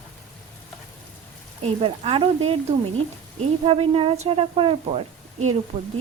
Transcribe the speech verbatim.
এইবার আরও দেড় দু মিনিট এইভাবে নাড়াচাড়া করার পর এর উপর দিয়ে